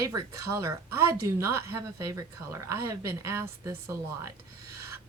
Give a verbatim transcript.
Favorite color? I do not have a favorite color. I have been asked this a lot.